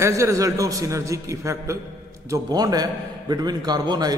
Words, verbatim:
as a result of synergic effect जो bond है between carbonyl